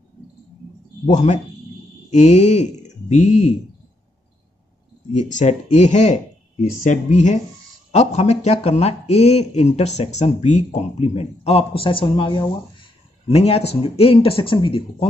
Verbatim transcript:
वो हमें A B, ये सेट ए है, ये सेट बी है। अब हमें क्या करना है, ए इंटरसेक्शन बी कॉम्प्लीमेंट। अब आपको शायद समझ में आ गया होगा, नहीं आया तो समझो। ए इंटरसेक्शन बी देखो कौन